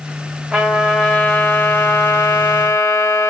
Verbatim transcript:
(no speech)